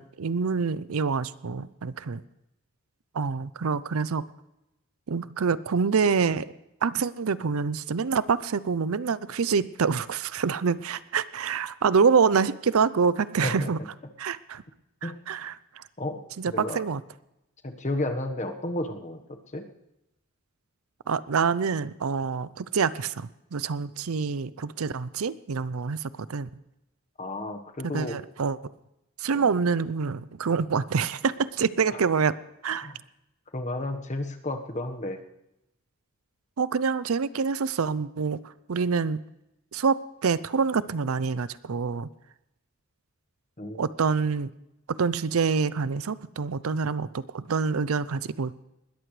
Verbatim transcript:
인문이어가지고 그 어, 그러, 그래서, 그, 그 공대 학생들 보면 진짜 맨날 빡세고, 뭐 맨날 퀴즈 있다고 그러고, 그래서 나는, 아, 놀고 먹었나 싶기도 하고, 가끔, 어? 진짜 빡센 내가 것 같아. 잘 기억이 안 나는데 어떤 거 전공했었지? 어, 나는, 어, 국제학 했어. 그래서 정치, 국제정치? 이런 거 했었거든. 아, 그래도, 되게, 어, 쓸모없는, 음, 그런 것 같아. 지금 생각해보면. 그런 거 하면 재밌을 것 같기도 한데. 어, 그냥 재밌긴 했었어. 뭐, 우리는 수업 때 토론 같은 걸 많이 해가지고, 음, 어떤, 어떤 주제에 관해서 보통 어떤 사람은 어떤, 어떤 의견을 가지고